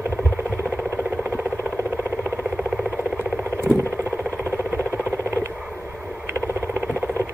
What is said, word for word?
(no speech)